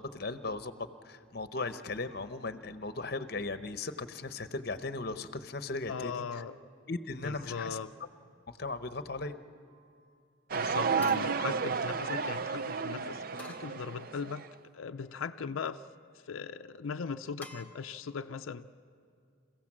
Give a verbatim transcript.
ضبط القلب أو أضبط موضوع الكلام عمومًا، الموضوع هيرجع يعني ثقتي في نفسي هترجع تاني، ولو ثقتي في نفسي رجعت تاني، آه، أكيد إن أنا مش هاحس بالضبط. بضغط المجتمع بيضغطوا عليَّ. بالضبط، أنت بتتحكم في نفسك، يعني بتتحكم في النَفَس، بتتحكم في ضربات قلبك، آآ، بتتحكم بقى ف في نغمة صوتك، ما يبقاش صوتك مثلًا